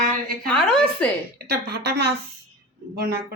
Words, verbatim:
আর এখানে আরো আছে এটা ভাটা মাছ বোনা